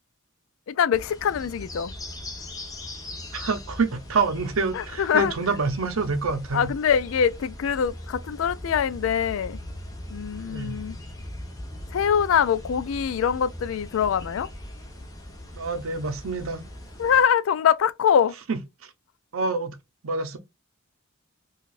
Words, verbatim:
일단 멕시칸 음식이죠. 거의 다 왔는데요. 그냥 정답 말씀하셔도 될 것 같아요. 아 근데 이게 되게 그래도 같은 또르띠아인데 음, 네. 새우나 뭐 고기 이런 것들이 들어가나요? 아, 네, 맞습니다. 정답 타코. 어, 어, 맞았어.